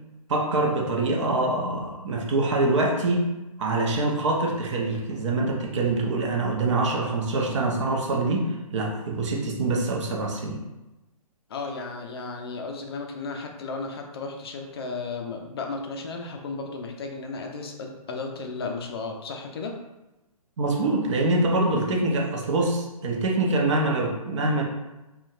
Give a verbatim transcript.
فكر بطريقة مفتوحة دلوقتي علشان خاطر تخليك زي ما انت بتتكلم تقول انا قدامي عشرة خمستاشر سنة عشان اوصل لدي، لا يبقوا ست سنين بس او سبع سنين. اه يعني يعني قصدي كلامك ان انا حتى لو انا حتى رحت شركه بقى مالتي ناشونال هكون برضه محتاج ان انا ادرس اداره المشروعات، صح كده؟ مظبوط، لان انت برضه التكنيكال، اصل بص التكنيكال مهما لو مهما